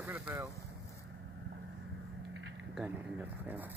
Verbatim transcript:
We're gonna fail. Gonna end up failing.